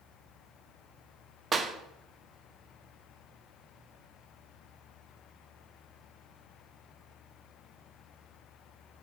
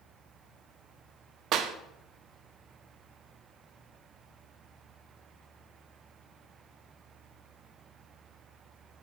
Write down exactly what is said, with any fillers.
(no speech)